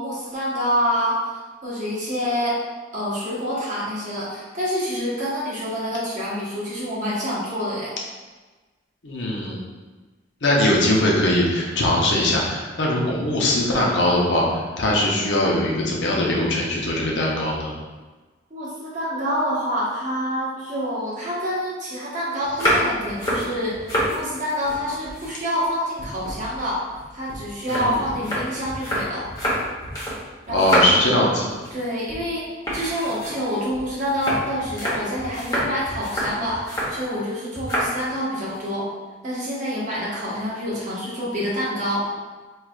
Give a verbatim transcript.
慕斯蛋糕啊，或者一些呃水果塔那些的。但是其实刚刚你说的那个提拉米苏，其实我蛮想做的诶。那你有机会可以尝试一下。那如果慕斯蛋糕的话，它是需要有一个怎么样的流程去做这个蛋糕呢？慕斯蛋糕的话，它就它跟其他蛋糕不同的点就是，慕斯蛋糕它是不需要放进烤箱的，它只需要放进冰箱就可以了。然哦，是这后，样子。对，因为之前我记得我做慕斯蛋糕那段时间，我家里还没有买烤箱嘛，所以我就是做慕斯蛋糕比较多。但是现在也买了烤箱，就有尝试做别的蛋糕。